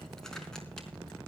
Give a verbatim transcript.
(no speech)